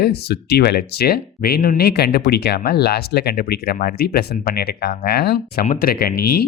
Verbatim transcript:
சுற்றி வளைச்சு வேணும்னே கண்டுபிடிக்காம லாஸ்ட்ல கண்டுபிடிக்கிற மாதிரி ப்ரெசென்ட் பண்ணியிருக்காங்க. சமுத்திரக்கனி